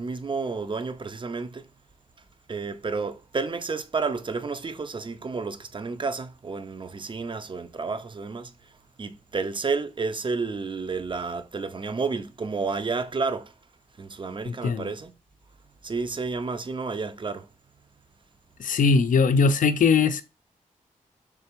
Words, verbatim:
mismo dueño precisamente, eh, pero Telmex es para los teléfonos fijos, así como los que están en casa o en oficinas o en trabajos y demás, y Telcel es el de la telefonía móvil, como allá Claro, en Sudamérica. Entiendo. Me parece. Sí, se llama así, ¿no? Allá Claro. Sí, yo, yo sé que es